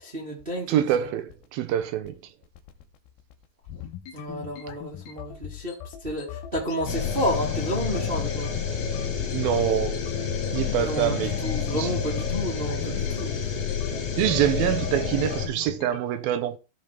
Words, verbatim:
C'est une Tout dinguerie à ça. fait, tout à fait, mec. Alors, alors, laisse-moi réfléchir. Parce que c'est la- t'as commencé fort, hein, t'es vraiment méchant avec moi. Non, dis pas ça, Non, du mec. tout, vraiment pas du tout, non, pas du tout. Juste, j'aime bien te taquiner parce que je sais que t'es un mauvais perdant.